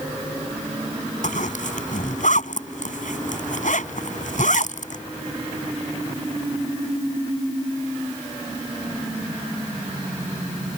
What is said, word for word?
(no speech)